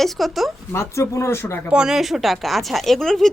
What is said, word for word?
Price কত? মাত্র পনেরোশো টাকা। পনেরোশো টাকা। আচ্ছা, এগুলোর